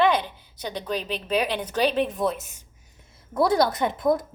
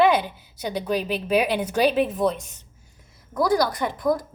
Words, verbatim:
bed, said the Great Big Bear in his great big voice. Goldilocks had pulled